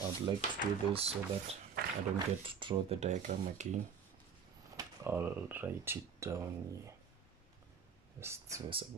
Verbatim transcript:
I'd like to do this so that I don't get to draw the diagram again. I'll write it down here. Just